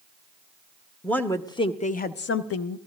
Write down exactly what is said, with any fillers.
One would think they had something